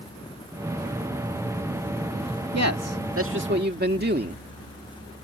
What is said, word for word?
Yes, that's just what you've been doing.